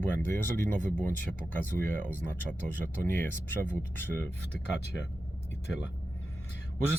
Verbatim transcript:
błędy. Jeżeli nowy błąd się pokazuje, oznacza to, że to nie jest przewód, przy wtykacie i tyle.